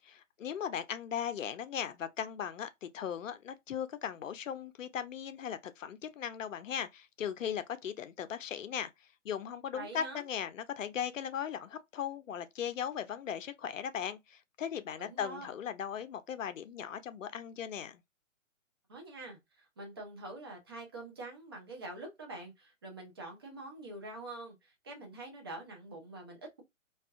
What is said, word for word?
Nếu mà bạn ăn đa dạng đó nha và cân bằng á, thì thường á, nó chưa có cần bổ sung vitamin hay là thực phẩm chức năng đâu bạn ha, trừ khi là có chỉ định từ bác sĩ nè. Dùng không có đúng Vậy cách hả? đó nghe, nó có thể gây cái rối loạn hấp thu hoặc là che giấu về vấn đề sức khỏe đó bạn. Thế thì bạn đã Đúng từng đó. thử là đổi một cái vài điểm nhỏ trong bữa ăn chưa nè? Có nha, mình từng thử là thay cơm trắng bằng cái gạo lứt đó bạn, rồi mình chọn cái món nhiều rau hơn, cái mình thấy nó đỡ nặng bụng và mình ít